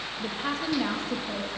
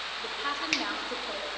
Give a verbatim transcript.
The pattern now supports